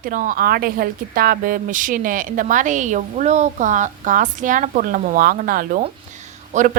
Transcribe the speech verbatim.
பாத்திரம், ஆடைகள், கித்தாபு, மிஷினு இந்த மாதிரி எவ்வளோ கா காஸ்ட்லியான பொருள் நம்ம வாங்கினாலும் ஒரு